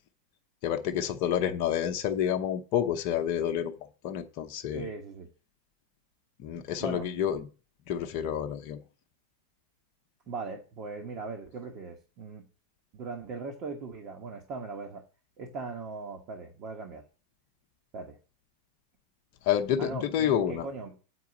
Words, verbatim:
Y aparte que esos dolores no deben ser, digamos, un poco, o sea, debe doler un montón, Sí, entonces sí, sí. mm, eso es lo que Bueno, yo, yo prefiero ahora, digamos. vale, pues mira, a ver, ¿qué prefieres? Mm, Durante el resto de tu vida, bueno, esta no me la voy a saber. Esta no, espérate, voy a cambiar. Espérate. A ver, yo Ah, te, yo no, te digo mm, ¿qué una. coño?